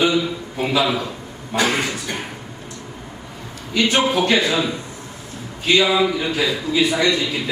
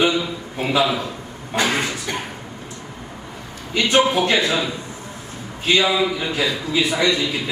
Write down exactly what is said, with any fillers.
공단으로 만들 수 있습니다. 이쪽 포켓은 기왕 이렇게 국이 쌓여져 있기 때문에